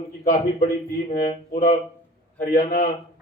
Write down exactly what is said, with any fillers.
उनकी काफ़ी बड़ी टीम है, पूरा हरियाणा